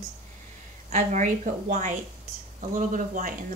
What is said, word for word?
I've already put white, a little bit of white in the